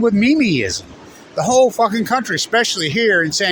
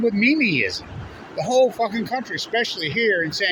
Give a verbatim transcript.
with Mimiism. The whole fucking country, especially here in San